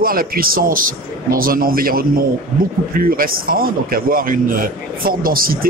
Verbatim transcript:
Avoir la puissance dans un environnement beaucoup plus restreint, donc avoir une forte densité